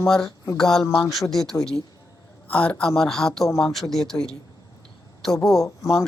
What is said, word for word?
আমার গাল মাংস দিয়ে তৈরি আর আমার হাতও মাংস দিয়ে তৈরি, তবুও মাংস